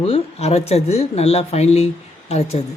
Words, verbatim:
அரைச்சது, நல்லா ஃபைன்லி அரைச்சது.